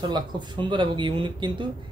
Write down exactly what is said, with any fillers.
মাশাআল্লাহ খুব সুন্দর এবং ইউনিক কিন্তু